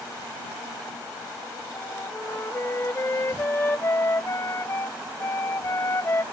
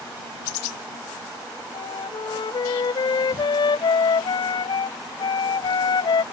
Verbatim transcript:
(no speech)